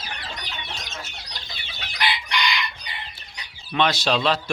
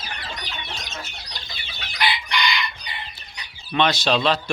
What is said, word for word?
Maşallah